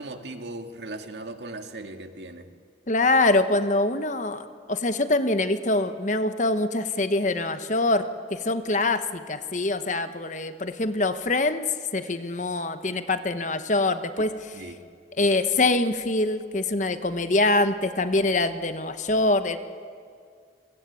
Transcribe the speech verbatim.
motivo relacionado con la serie que tiene. Claro, cuando uno, o sea, yo también he visto, me han gustado muchas series de Nueva York que son clásicas, ¿sí? O sea, por, eh, por ejemplo, Friends se filmó, tiene parte de Nueva York, después Sí. eh, Seinfeld, que es una de comediantes, también era de Nueva York.